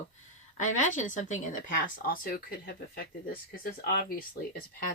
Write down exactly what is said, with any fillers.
I imagine something in the past also could have affected this, because this obviously is a pattern.